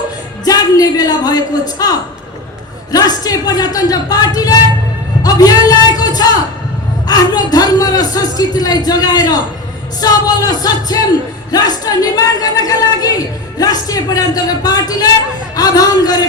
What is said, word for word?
जाग्ने बेला भएको छ। राष्ट्रिय प्रजातन्त्र पार्टीले अभियान ल्याएको छ आफ्नो धर्म र संस्कृतिलाई जगाएर सबल र सक्षम राष्ट्र निर्माण गर्नका लागि। राष्ट्रिय प्रजातन्त्र पार्टीले आह्वान गरेको